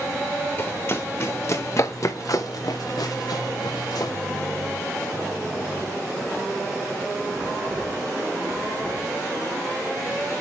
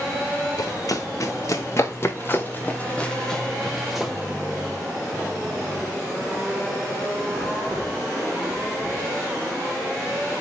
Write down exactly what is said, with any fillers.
(no speech)